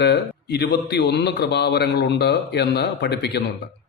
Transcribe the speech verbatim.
ഇരുപത്തി ഒന്ന് കൃപാവരങ്ങളുണ്ട് എന്ന് പഠിപ്പിക്കുന്നുണ്ട്.